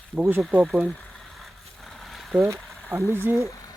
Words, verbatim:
बघू शकतो आपण. तर आम्ही जी